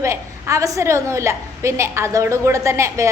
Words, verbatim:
അവസരമൊന്നുമില്ല. പിന്നെ അതോടുകൂടെ തന്നെ